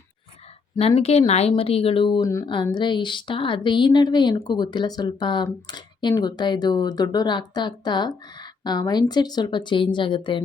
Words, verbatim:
ನನಗೆ ನಾಯಿ ಮರಿಗಳು ಅಂದರೆ ಇಷ್ಟ. ಆದರೆ ಈ ನಡುವೆ ಏನಕ್ಕೋ ಗೊತ್ತಿಲ್ಲ ಸ್ವಲ್ಪ ಏನು ಗೊತ್ತಾ ಇದು ದೊಡ್ಡೋರು ಆಗ್ತಾ ಆಗ್ತಾ ಮೈಂಡ್ಸೆಟ್ ಸ್ವಲ್ಪ ಚೇಂಜ್ ಆಗುತ್ತೆ